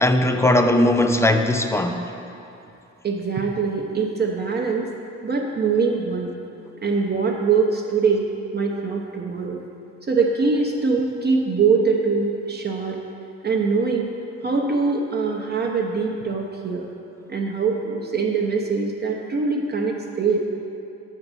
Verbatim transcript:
unrecordable moments like this one. Exactly, it's a balance but moving one. And what works today might not tomorrow. So the key is to keep both the tools sharp and knowing how to uh, have a deep talk here and how to send a message that truly connects there.